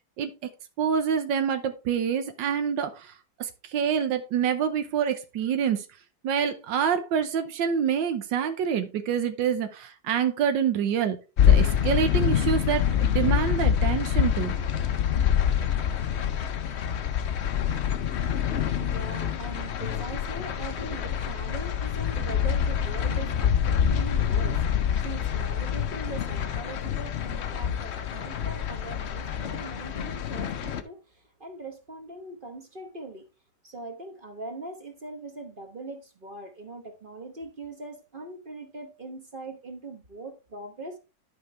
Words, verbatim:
It exposes them at a pace and a scale that never before experienced. While our perception may exaggerate because it is anchored in real, the escalating issues that demand the attention to. Yeah, and precisely, I think travel isn't whether the world is completely yours. See, traveling is encouragement of constant awareness, experimenting, perspective, and responding constructively. So I think awareness itself is a double-edged sword. You know, technology gives us unpredicted insight into both progress